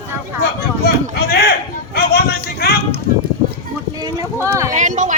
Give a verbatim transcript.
เอาดิเอาบอลเลยสิครับหมดแรงแล้วพ่อแรงเบาหวาน